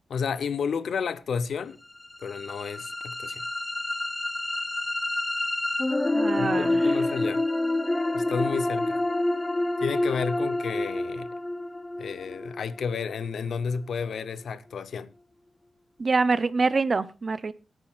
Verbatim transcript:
O sea, involucra la actuación, pero no es actuación. Un poquito Ah, más allá. Estás muy cerca. Tiene que ver con que eh, hay que ver en, en dónde se puede ver esa actuación. ya me, ri- me rindo, me rindo.